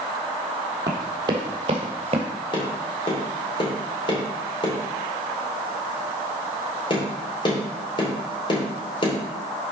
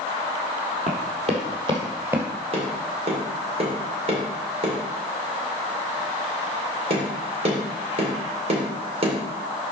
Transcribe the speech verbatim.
(no speech)